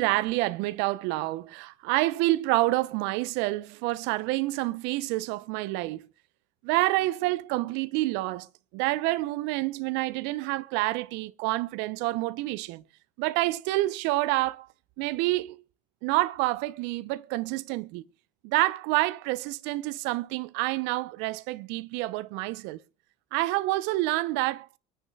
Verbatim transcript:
rarely admit out loud. I feel proud of myself for surveying some phases of my life where I felt completely lost. There were moments when I didn't have clarity, confidence, or motivation, but I still showed up, maybe not perfectly, but consistently. That quiet persistence is something I now respect deeply about myself. I have also learned that